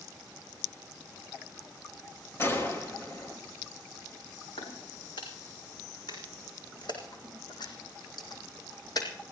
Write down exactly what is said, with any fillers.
(no speech)